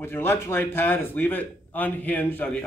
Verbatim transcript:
With your electrolyte pad, just leave it unhinged on the